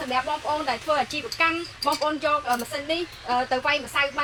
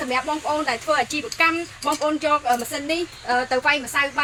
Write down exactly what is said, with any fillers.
សម្រាប់បងប្អូនដែលធ្វើអាជីវកម្មបងប្អូនយកម៉ាស៊ីននេះទៅវាយម្សៅ